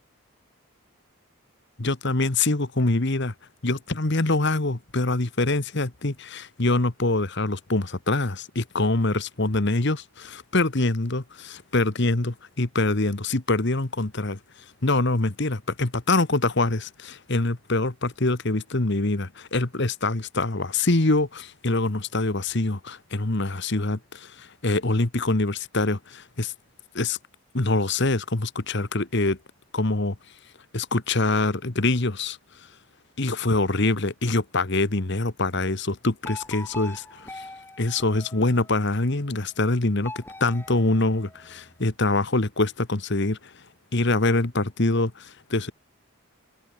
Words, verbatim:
Yo también sigo con mi vida, yo también lo hago, pero a diferencia de ti, yo no puedo dejar los Pumas atrás. ¿Y cómo me responden ellos? Perdiendo, perdiendo y perdiendo. Si perdieron contra... No, no, mentira, pe- empataron contra Juárez en el peor partido que he visto en mi vida. El estadio estaba vacío y luego en un estadio vacío en una ciudad eh, olímpico universitario. Es, es, no lo sé, es como escuchar, gr- eh, como escuchar grillos. Y fue horrible. Y yo pagué dinero para eso. ¿Tú crees que eso es, eso es bueno para alguien? Gastar el dinero que tanto uno eh, trabajo le cuesta conseguir ir a ver el partido de